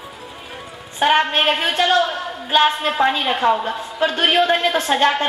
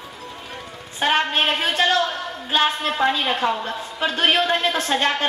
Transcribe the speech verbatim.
शराब नहीं रखी हो, चलो ग्लास में पानी रखा होगा, पर दुर्योधन ने तो सजा कर